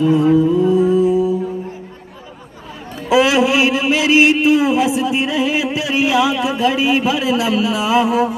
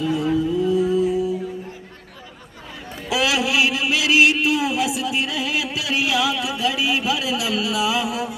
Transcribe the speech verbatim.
ओ हीर मेरी तू हंसती रहे, तेरी आंख घड़ी भर नम ना हो।